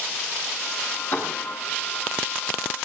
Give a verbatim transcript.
(no speech)